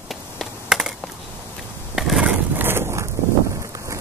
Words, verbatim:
(no speech)